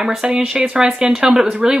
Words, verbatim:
primer setting shades for my skin tone, but it was really